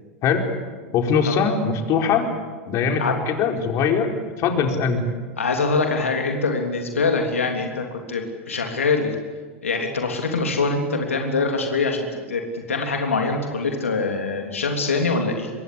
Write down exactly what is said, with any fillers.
حلو، وفي نصها مفتوحه دايمتر كده صغير. اتفضل اسالني. عايز اقول لك على حاجه، انت بالنسبه لك يعني انت كنت شغال، يعني انت مش فكره المشروع ان انت بتعمل دايره خشبيه عشان تت- تعمل حاجه معينه تكولكت آه، شمس يعني ولا ايه؟